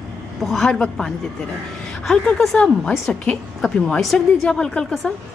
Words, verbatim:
हर वक्त पानी देते रहें। हल्का हल्का सा मॉइस्ट रखें, कभी मॉइस्ट रख दीजिए आप हल्का हल्का सा।